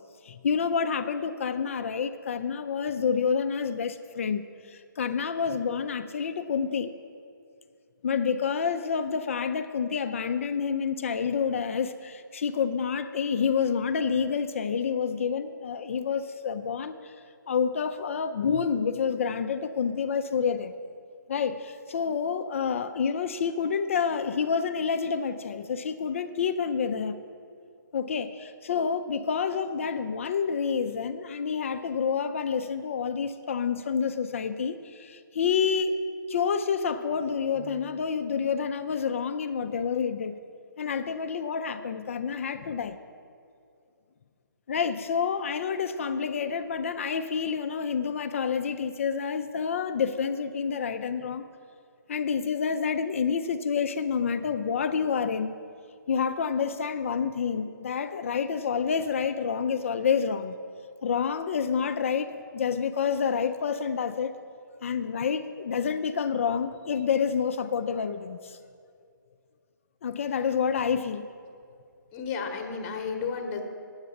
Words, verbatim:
You know what happened to Karna, right? Karna was Duryodhana's best friend. Karna was born actually to Kunti, but because of the fact that Kunti abandoned him in childhood, as she could not, he he was not a legal child. He was given, uh, he was uh, born out of a boon which was granted to Kunti by Suryadev. Right. So, uh, you know, she couldn't, uh, he was an illegitimate child. So she couldn't keep him with her. Okay, so because of that one reason, and he had to grow up and listen to all these taunts from the society, he chose to support Duryodhana, though Duryodhana was wrong in whatever he did. And ultimately, what happened? Karna had to die. Right, so I know it is complicated, but then I feel, you know, Hindu mythology teaches us the difference between the right and wrong, and teaches us that in any situation, no matter what you are in, you have to understand one thing, that right is always right, wrong is always wrong. Wrong is not right just because the right person does it, and right doesn't become wrong if there is no supportive evidence. Okay, that is what I feel. Yeah, I mean, I do understand.